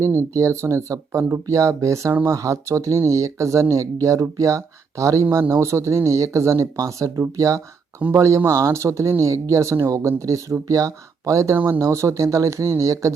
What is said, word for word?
તેરસો ને છપ્પન રૂપિયા, ભેસાણમાં સાતસોથી લઈને એક હજાર ને અગિયાર રૂપિયા, ધારીમાં નવસોથી લઈને એક હજાર ને પાસઠ રૂપિયા, ખંભાળિયામાં આઠસોથી લઈને અગિયારસો ને ઓગણત્રીસ રૂપિયા, પાલિતાણામાં નવસો તેતાલીસથી લઈને એક હજાર